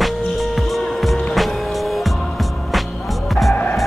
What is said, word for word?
(no speech)